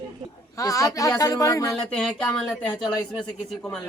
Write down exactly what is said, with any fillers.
हाँ, इसका क्रियाशील मूलक मान लेते हैं, क्या मान लेते हैं? चलो इसमें से किसी को मान